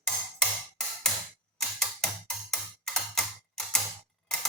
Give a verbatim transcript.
(no speech)